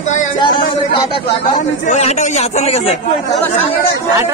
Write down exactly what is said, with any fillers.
आटा